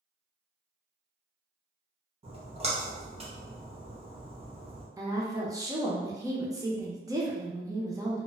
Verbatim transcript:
And I felt sure that he would see things differently when he was older.